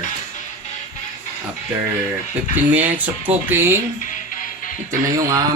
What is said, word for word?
After fifteen minutes of cooking, ito na yung